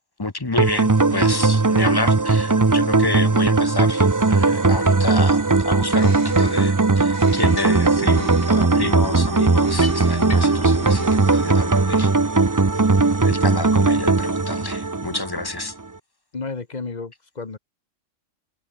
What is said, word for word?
Muy, muy bien, pues ni hablar. Yo creo que voy a empezar eh, ahorita a buscar un poquito de quién de Facebook, primos, amigos, está en qué situaciones y que podrían abrir el canal con ella y preguntarle. Muchas gracias. No hay de qué, amigo. Pues cuando